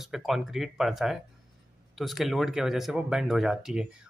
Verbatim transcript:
उस पर कंक्रीट पड़ता है तो उसके लोड की वजह से वो बेंड हो जाती है